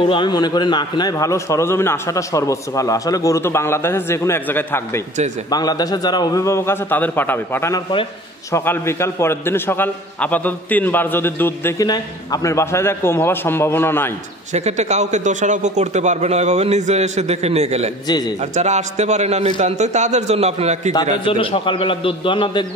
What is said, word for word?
গরু আমি মনে করি না কিনাই ভালো, সরজমিনে আসাটা সর্বোচ্চ ভালো। আসলে গরু তো বাংলাদেশের যে কোনো এক জায়গায় থাকবেই। বাংলাদেশের যারা অভিভাবক আছে তাদের পাঠাবে, পাঠানোর পরে সকাল বিকাল পরের দিনে সকাল আপাতত তিনবার যদি দুধ দেখি নেয় আপনার বাসায় যায় কম হওয়ার সম্ভাবনা নাই। সেক্ষেত্রে কাউকে দোষারোপ করতে পারবে না ওইভাবে নিজে এসে দেখে নিয়ে গেলে। জি জি। আর যারা আসতে পারে না নিতান্তই তাদের জন্য আপনারা কি? তাদের জন্য সকালবেলা দুধ দোয়ানো দেখবেন।